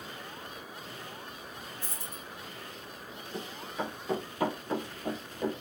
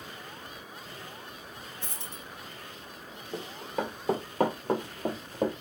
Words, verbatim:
(no speech)